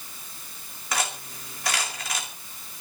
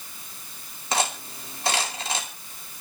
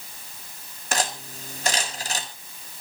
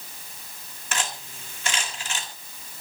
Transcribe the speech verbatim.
(no speech)